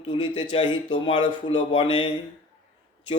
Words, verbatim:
তুলিতে চাহি তোমার ফুল বনে।